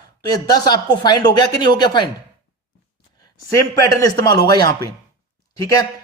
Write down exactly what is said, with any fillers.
तो ये दस आपको फाइंड हो गया कि नहीं हो गया फाइंड? सेम पैटर्न इस्तेमाल होगा यहां पे, ठीक है।